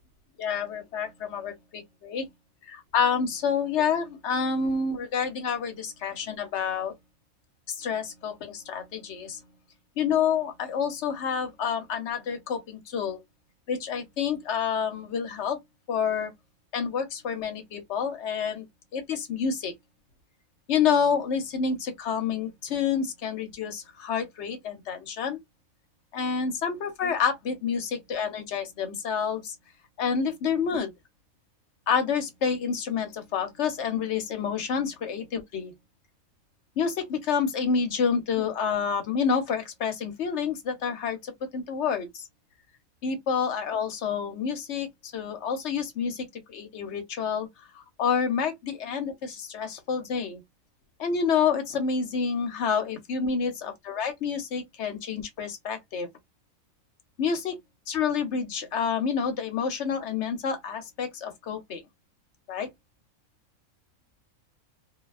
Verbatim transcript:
Yeah, we're back from our quick break. Um, so yeah, um, regarding our discussion about stress coping strategies, you know, I also have um, another coping tool, which I think um, will help for and works for many people, and it is music. You know, listening to calming tunes can reduce heart rate and tension, and some prefer upbeat music to energize themselves and lift their mood. Others play instruments to focus and release emotions creatively. Music becomes a medium to, um, you know, for expressing feelings that are hard to put into words. People are also music to also use music to create a ritual or mark the end of a stressful day. And you know, it's amazing how a few minutes of the right music can change perspective. Music truly bridge, um, you know, the emotional and mental aspects of coping, right?